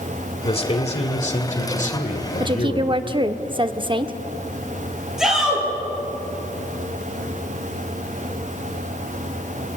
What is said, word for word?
The Spacey sent it to see. But you keep your word true, says the saint.